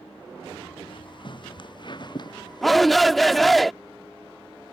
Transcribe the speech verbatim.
Buenos Aires.